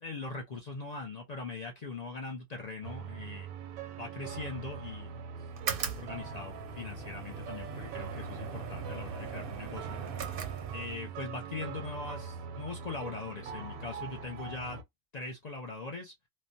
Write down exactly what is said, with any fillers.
eh, los recursos no dan, ¿no? Pero a medida que uno va ganando terreno, eh, va creciendo y organizado financieramente también, porque creo que eso es importante a la hora de crear un negocio. Eh, pues va adquiriendo nuevas, nuevos colaboradores. En mi caso yo tengo ya tres colaboradores